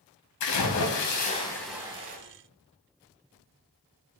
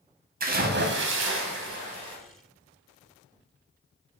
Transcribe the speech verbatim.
(no speech)